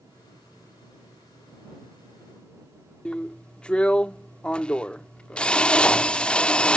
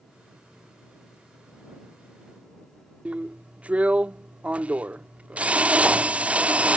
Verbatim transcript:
Drill on door.